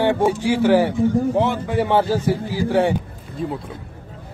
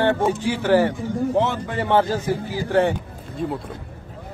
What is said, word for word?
वो जीत रहे हैं, बहुत बड़े मार्जिन से जीत रहे हैं जी मोहतरम।